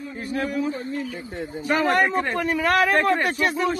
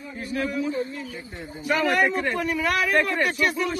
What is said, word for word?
Ești nebun? Da, mă, te cred. Nu, te cred.